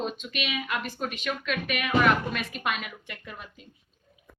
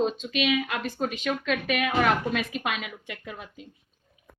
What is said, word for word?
हो चुके हैं। अब इसको डिश आउट करते हैं और आपको मैं इसकी फाइनल लुक चेक करवाती हूँ।